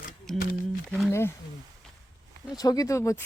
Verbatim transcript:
음, 됐네. 저기도 뭐